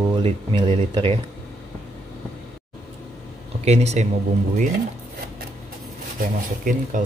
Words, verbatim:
mililiter ya. Oke, ini saya mau bumbuin. Saya masukin kalau